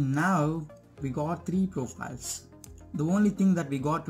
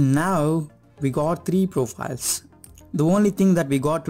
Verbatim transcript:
Now we got three profiles. The only thing that we got